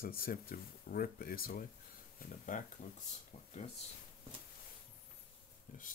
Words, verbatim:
Inceptive rip easily, and the back looks like this. Just